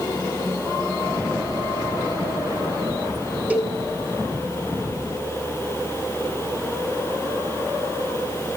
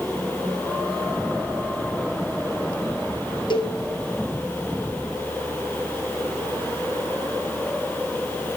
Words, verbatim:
(no speech)